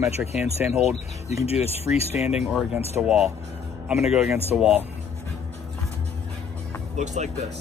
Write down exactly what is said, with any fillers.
Metric handstand hold. You can do this freestanding or against a wall. I'm gonna go against the wall. Looks like this.